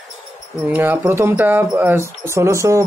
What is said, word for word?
প্রথমটা ষোলোশো